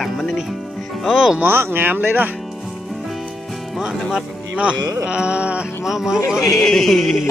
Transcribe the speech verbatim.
หลังมันนี่โอ้หมองามเลยเนาะหมอหมอเนาะหมอหมอ